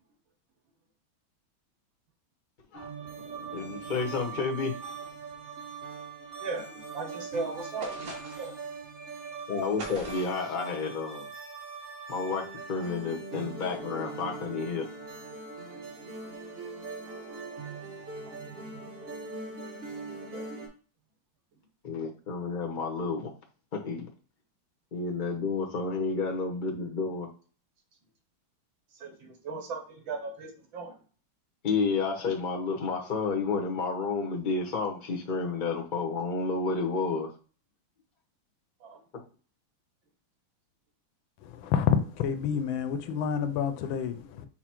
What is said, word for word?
Did you say something, K B? Yeah, I just said, what's up? Oh, what's up? Yeah, I, I had, uh, my wife was screaming in the, in the background, so I couldn't even hear. Yeah, coming at my little one. he, he in there doing something he ain't got no business doing. Said if he was doing something he got no business doing. Yeah, I say my look, my son, he went in my room and did something. She screaming at him for. I don't know what it was. K B, man, what you lying about today?